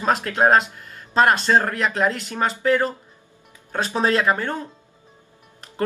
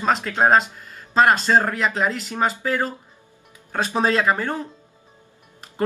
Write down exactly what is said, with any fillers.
más que claras para Serbia, clarísimas, pero respondería Camerún